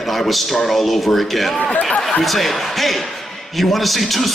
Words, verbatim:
and I would start all over again. We'd say, hey, you want to see two